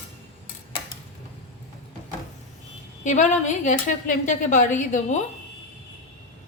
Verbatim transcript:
এবার আমি গ্যাসের ফ্লেমটাকে বাড়িয়ে দেবো।